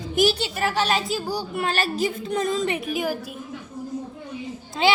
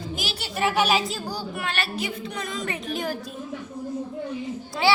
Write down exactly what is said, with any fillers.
ही चित्रकलाची book मला gift म्हणून भेटली होती.